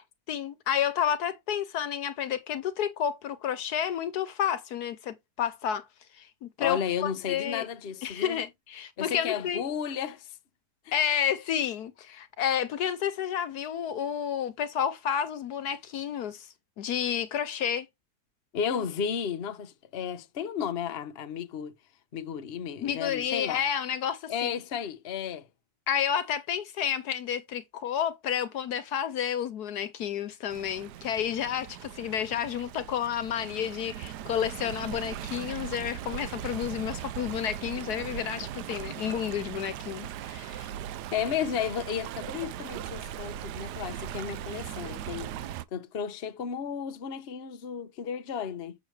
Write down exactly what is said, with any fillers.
Sim, aí eu estava até pensando em aprender, porque do tricô para o crochê é muito fácil, né, de você passar. Para eu Olha, eu não sei de poder. nada disso, viu? Eu Porque sei eu que é não sei. agulhas. É, sim. É, porque eu não sei se você já viu, o pessoal faz os bonequinhos de crochê. Eu vi, nossa, é, tem um nome, a- amigo, Migurumi, já- sei Miguri, lá. é, um negócio É assim. isso aí, é. Aí eu até pensei em aprender tricô pra eu poder fazer os bonequinhos também. Que aí já, tipo assim, né, já junta com a mania de colecionar bonequinhos, eu começo a produzir meus próprios bonequinhos, aí vai virar, tipo assim, né, um mundo de bonequinhos. É mesmo, aí vo- ia ficar bonito quando você expor tudo, né? Claro, isso aqui é a minha coleção. Tem tanto crochê como os bonequinhos do Kinder Joy, né?